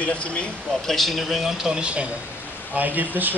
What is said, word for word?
Repeat after me while placing the ring on Tony's finger. I give this ring